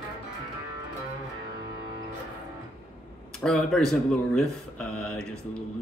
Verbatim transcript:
Uh, very simple little riff, uh, just a little